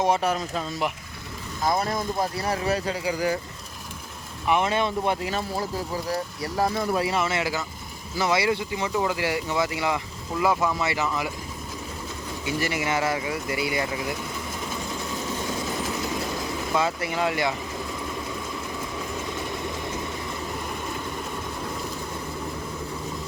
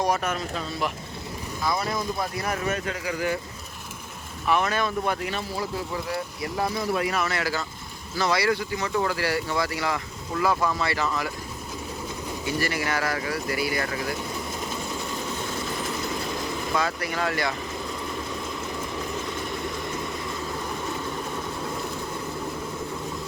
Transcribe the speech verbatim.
ஓட்ட ஆரம்பிச்சிட்டான் நண்பா. அவனே வந்து பார்த்தீங்கன்னா ரிவர்ஸ் எடுக்கிறது, அவனே வந்து பார்த்தீங்கன்னா மூளை திருப்புறது எல்லாமே வந்து பார்த்தீங்கன்னா அவனே எடுக்கிறான். இன்னும் வயிறு சுற்றி மட்டும் ஓட தெரியாது. இங்கே பார்த்தீங்களா ஃபுல்லாக ஃபார்ம் ஆகிட்டான் ஆள். இன்ஜினுக்கு நேராக இருக்கிறது தெரியலையா இருக்குது பார்த்தீங்களா இல்லையா?